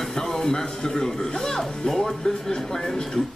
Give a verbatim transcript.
Hello, Master Builders. Hello. Lord Business Plans to